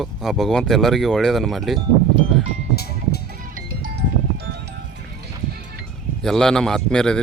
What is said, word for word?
ಆ ಭಗವಂತ ಎಲ್ಲರಿಗೂ ಒಳ್ಳೆಯದನ್ನು ಮಾಡಲಿ. ಎಲ್ಲ ನಮ್ಮ ಆತ್ಮೀಯರಿದೆ.